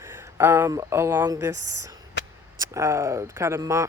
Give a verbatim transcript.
um, along this uh, kind of mock